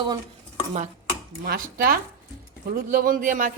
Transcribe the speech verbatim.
লবণ মাছটা হলুদ লবণ দিয়ে মাখি